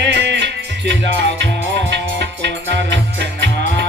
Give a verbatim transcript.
चिरागों को न रखना।